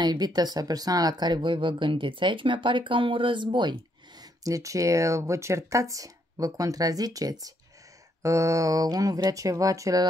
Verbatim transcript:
iubită sau persoana la care voi vă gândiți. Aici mi-apare ca un război. Deci vă certați, vă contraziceți. Uh, unul vrea ceva, celălalt